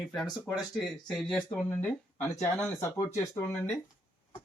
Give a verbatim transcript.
మీ friends కూడా share చేస్తూ ఉండండి, మన ఛానల్ని సపోర్ట్ చేస్తూ ఉండండి.